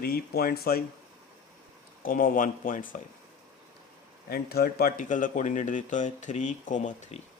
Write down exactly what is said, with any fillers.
three point five comma one point five, and third particle का coordinate देता है three comma three.